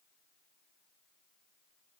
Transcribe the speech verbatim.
(no speech)